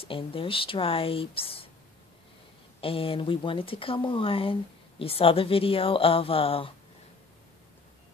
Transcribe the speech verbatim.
and their stripes, and we wanted to come on. You saw the video of uh,